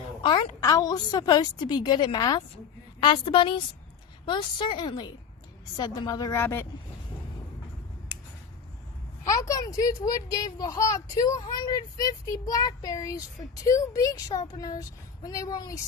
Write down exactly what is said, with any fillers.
Aren't owls supposed to be good at math? Asked the bunnies. Most certainly, said the mother rabbit. How come Toothwood gave the hawk two hundred fifty blackberries for two beak sharpeners when they were only